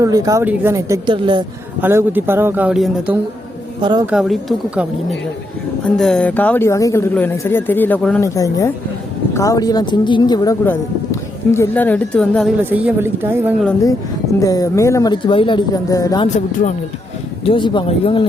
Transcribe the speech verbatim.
காவடி தானே டெக்டரில் அளவு குத்தி பறவை காவடி, அந்த தொங்கு பறவை காவடி, தூக்கு காவடி, இன்னைக்கு அந்த காவடி வகைகள் இருக்குல்ல, எனக்கு சரியாக தெரியல கூட நினைக்காதீங்க. காவடியெல்லாம் செஞ்சு இங்கே விடக்கூடாது, இங்கே எல்லோரும் எடுத்து வந்து அதுகளை செய்ய வலிக்கிட்டா இவங்க வந்து இந்த மேலே மடித்து வயல் அடிக்கிற அந்த டான்ஸை விட்டுருவாங்க, யோசிப்பாங்க இவங்க